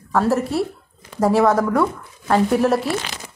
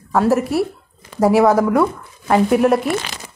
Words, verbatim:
అందరికీ ధన్యవాదములు. అండ్ పిల్లలకి